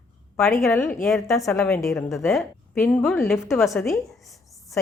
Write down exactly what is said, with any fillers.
படிகளில் ஏறித்தான் செல்ல வேண்டியிருந்தது. பின்பு லிஃப்ட் வசதி